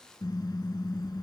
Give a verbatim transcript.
(no speech)